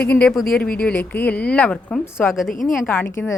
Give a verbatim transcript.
ഇതിൻ്റെ പുതിയൊരു വീഡിയോയിലേക്ക് എല്ലാവർക്കും സ്വാഗതം. ഇന്ന് ഞാൻ കാണിക്കുന്നത്